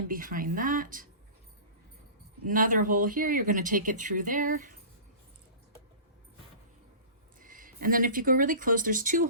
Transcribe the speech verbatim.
behind that. Another hole here, you're going to take it through there. And then if you go really close, there's two